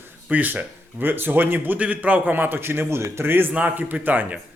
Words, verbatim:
Пише, сьогодні буде відправка маток чи не буде? Три знаки питання.